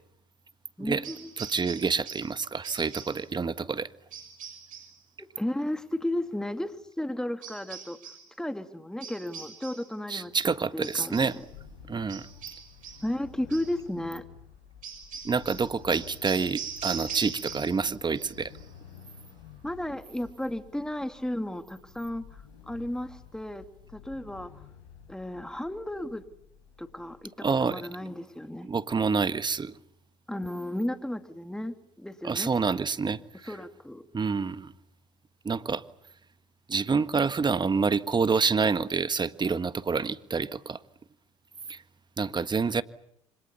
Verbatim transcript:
で途中下車といいますか、そういうとこでいろんなとこで。えー、素敵ですね。デュッセルドルフからだと近いですもんね。ケルンもちょうど隣町。近かったですね。うん。えー、奇遇ですね。なんかどこか行きたいあの地域とかあります？ドイツで。まだやっぱり行ってない州もたくさんありまして、例えば、えー、ハンブーグとか行ったことまだないんですよね。僕もないです。あの港町でね、ですよね。あ、そうなんですね。おそらく。うん。なんか自分から普段あんまり行動しないので、そうやっていろんなところに行ったりとか、なんか全然